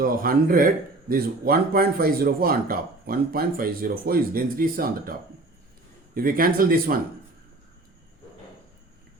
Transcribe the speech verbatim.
So one hundred, this one point five zero four on top. one point five zero four is density is on the top. If we cancel this one,